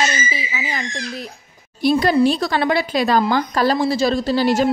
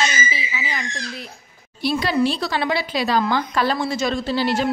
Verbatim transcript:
ఏంటి అని అంటుంది. ఇంకా నీకు కనబడట్లేదా అమ్మా కళ్ళ ముందు జరుగుతున్న నిజం?